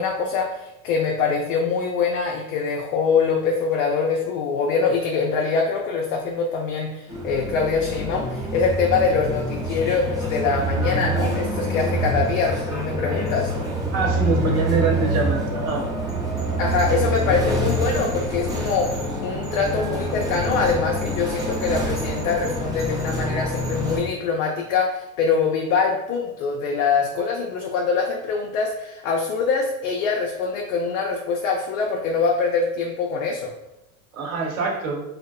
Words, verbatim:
Una cosa que me pareció muy buena y que dejó López Obrador de su gobierno, y que en realidad creo que lo está haciendo también eh, Claudia Sheinbaum, es el tema de los noticieros de la mañana, ¿no? Estos que hace cada día, responden preguntas. Ah, sí, los mañaneras te llaman. Ah. Ajá, eso me pareció muy bueno porque es como un trato muy cercano, además que yo siento que la presidenta responde de una manera siempre muy diplomática, pero va al punto de las cosas. Incluso cuando le hacen preguntas absurdas, ella responde con una respuesta absurda porque no va a perder tiempo con eso. Ajá, exacto.